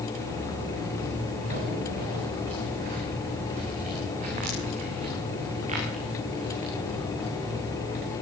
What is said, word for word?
(no speech)